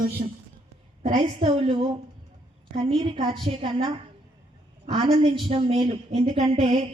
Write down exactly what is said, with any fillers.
సంతోషం. క్రైస్తవులు కన్నీరు కార్చే కన్నా ఆనందించడం మేలు. ఎందుకంటే